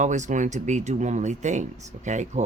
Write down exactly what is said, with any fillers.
always going to be do womanly things, okay?